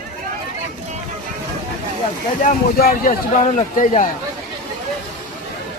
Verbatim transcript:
લગતા જાય મોજો આવશે, અચબાનો લગતા જાય.